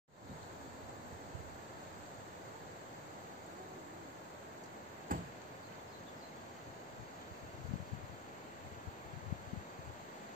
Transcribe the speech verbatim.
(no speech)